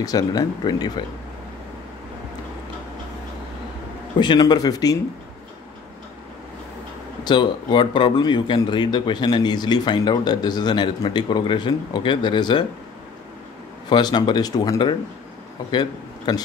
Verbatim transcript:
six hundred twenty-five. Question number fifteen. So word problem, you can read the question and easily find out that this is an arithmetic progression. Okay, there is a first number is two hundred. Okay,